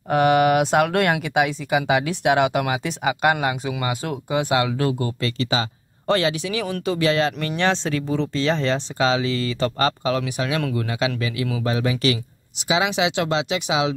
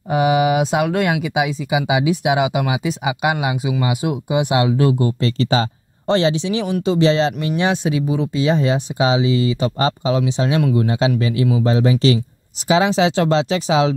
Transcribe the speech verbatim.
eh, saldo yang kita isikan tadi secara otomatis akan langsung masuk ke saldo GoPay kita. Oh ya, di sini untuk biaya adminnya seribu rupiah ya sekali top up kalau misalnya menggunakan B N I Mobile Banking. Sekarang saya coba cek saldo